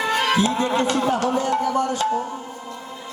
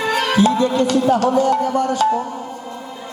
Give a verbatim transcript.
কি দেখেছি তাহলে একেবারে শোন।